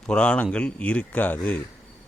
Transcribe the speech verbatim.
புராணங்கள் இருக்காது.